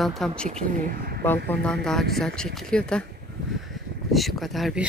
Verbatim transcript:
Tam çekilmiyor. Balkondan daha güzel çekiliyor da şu kadar bir